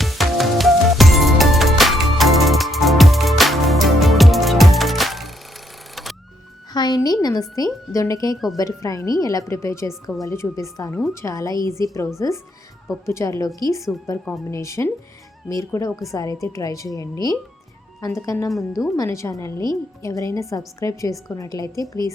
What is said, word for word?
Hi అండి, నమస్తే. దొండకాయ కొబ్బరి ఫ్రైని ఎలా ప్రిపేర్ చేసుకోవాలో చూపిస్తాను. చాలా ఈజీ ప్రాసెస్. పప్పుచారులోకి super combination. మీరు కూడా ఒకసారి అయితే ట్రై చేయండి. అంతకన్నా ముందు మన ఛానల్ని ఎవరైనా సబ్స్క్రైబ్ చేసుకున్నట్లయితే ప్లీజ్